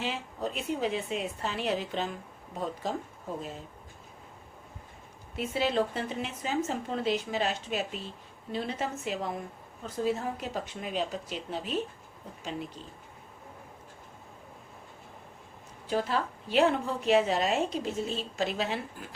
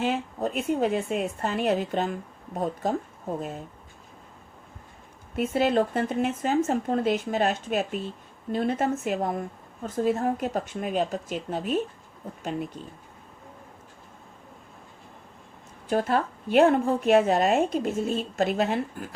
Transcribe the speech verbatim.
हैं और इसी वजह से स्थानीय अभिक्रम बहुत कम हो गया है। तीसरे, लोकतंत्र ने स्वयं संपूर्ण देश में राष्ट्रव्यापी न्यूनतम सेवाओं और सुविधाओं के पक्ष में व्यापक चेतना भी उत्पन्न की। चौथा, यह अनुभव किया जा रहा है कि बिजली, परिवहन